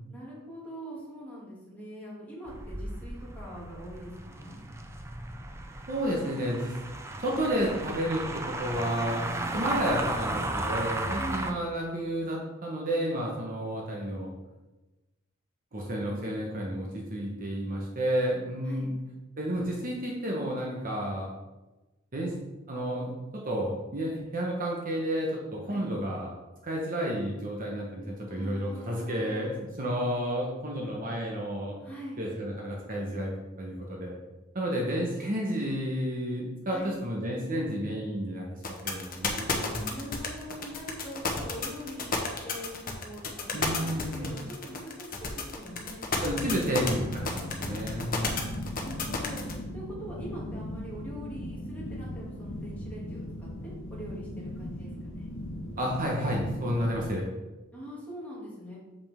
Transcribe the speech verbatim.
なるほど、そうなんですね。あの、今って自炊とかが多いですか？そうですね。外で食べるってことは、この間はなかったんですけど、最近は楽だったので、まあ、そのあたりのごせんえん、ろくせんえんくらいに落ち着いていまして、うーはい。ん、で、でも自炊って言っても何か、でんしあの、ちょっと家部屋の関係でちょっとコはい。ンロが使いづらい状態になってるんですね。ちょっといろいろ片付け、そそのコンロの前のはい。スペースがなかなか使いづらいということで。なので電子レンジ使うはい。としても電子レンジメインになってしまってるんですね。なるほど。何かじゃあ、お料理っていうと、その、うー電子レンジがん。一部難しいですよね。そう、一部手にかかってますね。なるほど。ということは、今ってあんまりお料理するってなっても、その電子レンジを使ってお料理してる感じですかね？あ、はいはい、そうなります。ああ、そうなんですね。